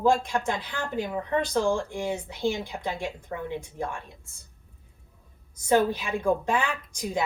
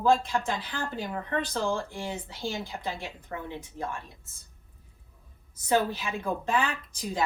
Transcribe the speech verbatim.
what kept on happening in rehearsal is the hand kept on getting thrown into the audience. So we had to go back to that